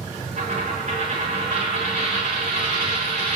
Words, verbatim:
(no speech)